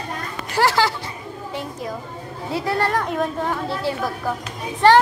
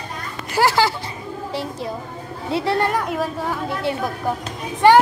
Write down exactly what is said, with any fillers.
Thank you. Dito na lang, iwan ko na lang dito yung bag ko. So,